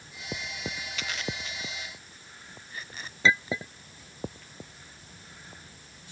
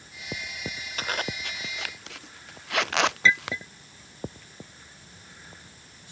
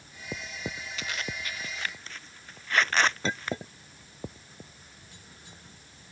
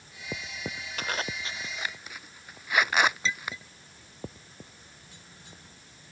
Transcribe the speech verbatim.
(no speech)